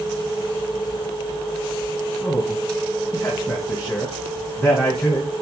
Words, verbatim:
Oh, that's not the sheriff. That I could.